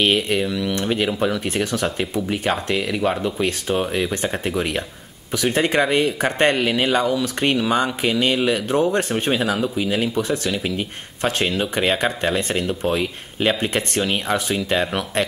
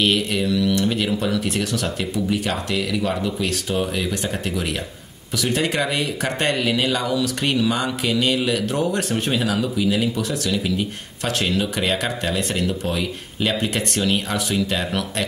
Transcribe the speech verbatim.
e ehm, vedere un po' le notizie che sono state pubblicate riguardo questo, eh, questa categoria. Possibilità di creare cartelle nella home screen ma anche nel drawer, semplicemente andando qui nelle impostazioni, quindi facendo crea cartella, inserendo poi le applicazioni al suo interno. Ecco